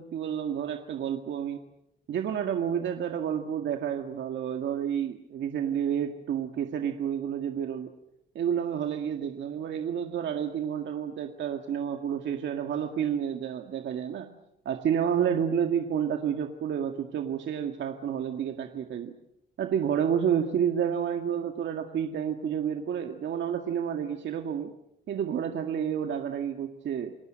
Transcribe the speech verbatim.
কি বললাম, ধর একটা গল্প আমি যে কোনো একটা মুভিতে তো একটা গল্প দেখায় ভালোভাবে। ধর এই recently red two, Kesari two, এগুলো যে বেরোলো, এগুলো আমি হলে গিয়ে দেখলাম। এবার এগুলো ধর আড়াই তিন ঘন্টার মধ্যে একটা সিনেমা পুরো শেষ হয়ে একটা ভালো ফিল্ম দেখা যায় না। আর সিনেমা হলে ঢুকলে তুই ফোনটা সুইচ অফ করে বা চুপচাপ বসে যাবি, সারাক্ষণ হলের দিকে তাকিয়ে থাকবি। আর তুই ঘরে বসে ওয়েব সিরিজ দেখা মানে কি বলতো, তোর একটা ফ্রি টাইম খুঁজে বের করে, যেমন আমরা সিনেমা দেখি সেরকমই, কিন্তু ঘরে থাকলে এ ও ডাকাডাকি করছে,